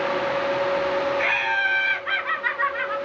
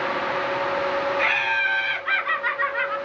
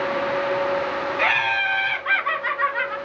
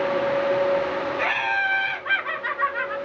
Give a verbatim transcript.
(no speech)